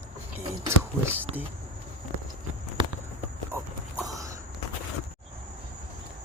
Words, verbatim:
Okay, twist it.